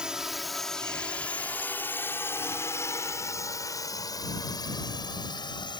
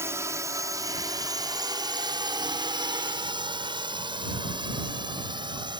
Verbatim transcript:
(no speech)